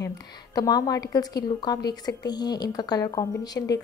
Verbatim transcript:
हैं। तमाम आर्टिकल्स की लुक आप देख सकते हैं, इनका कलर कॉम्बिनेशन देख